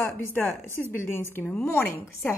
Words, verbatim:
bizdə siz bildiyiniz kimi morning, səhər.